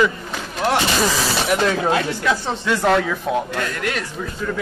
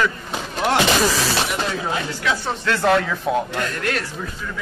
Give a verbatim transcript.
Oh, there you go. I just got so. This is all your fault. Yeah, it is. We should have been.